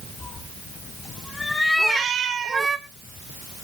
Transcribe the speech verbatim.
(no speech)